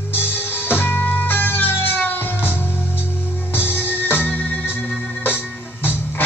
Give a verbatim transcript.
(no speech)